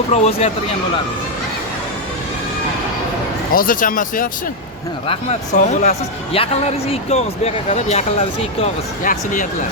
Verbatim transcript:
Ko'proq o'zgartirgan bo'ladi. Hozircha hammasi yaxshi. Rahmat, sog' bo'lasiz. Yaqinlaringizga ikki og'iz, bu yerga qarab yaqinlaringizga ikki og'iz. Yaxshi niyatlar.